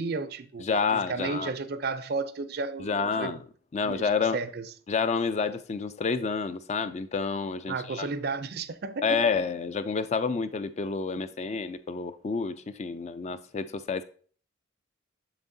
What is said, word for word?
tipo, já, fisicamente, já. já tinha trocado foto e tudo, já... Já, foi, não, já era, já era uma amizade, assim, de uns três anos, sabe? Então, a gente... Ah, consolidado já. É, já conversava muito ali pelo M S N, pelo Orkut, enfim, nas redes sociais